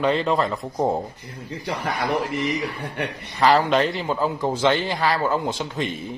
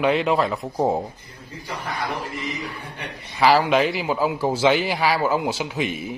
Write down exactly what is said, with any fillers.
Đấy đâu phải là phố cổ. Cho Hà Nội đi. Hai ông đấy thì một ông Cầu Giấy, hai một ông ở Xuân Thủy.